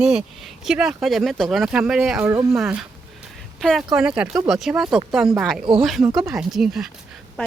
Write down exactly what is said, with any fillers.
นี่คิดว่าเขาจะไม่ตกแล้วนะคะไม่ได้เอาร่มมาพยากรณ์อากาศก็บอกแค่ว่าตกตอนบ่ายโอ้ยมันก็บ่ายจริงค่ะไป